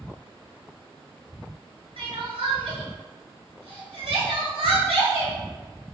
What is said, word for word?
(no speech)